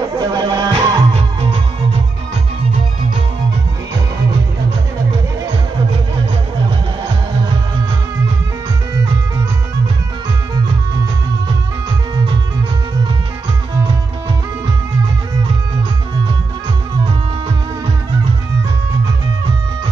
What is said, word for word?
(no speech)